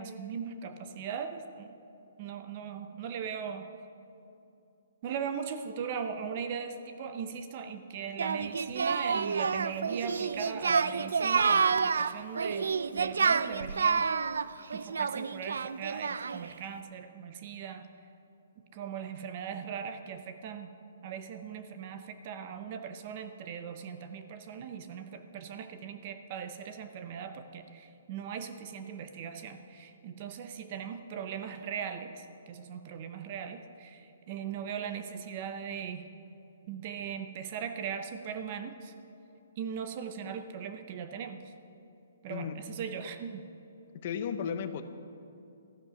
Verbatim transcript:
sus mismas capacidades, no, no, no le veo... No le veo mucho futuro a una idea de ese tipo. Insisto en que la medicina y la tecnología aplicada a la medicina y a la aplicación de virus deberían enfocarse en curar enfermedades como el cáncer, como el SIDA, como las enfermedades raras que afectan, a veces una enfermedad afecta a una persona entre doscientas mil personas y son personas que tienen que padecer esa enfermedad porque no hay suficiente investigación. Entonces, si tenemos problemas reales, que esos son problemas reales, Eh, no veo la necesidad de, de empezar a crear superhumanos y no solucionar los problemas que ya tenemos. Pero bueno, ese soy yo. Te digo un problema hipotético.